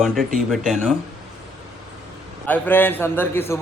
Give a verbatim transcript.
అంటే టీ పెట్టాను. Hi friends, అందరికీ శుభ